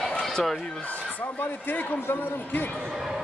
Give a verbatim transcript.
Sorry, he was... Somebody take him, don't let him kick.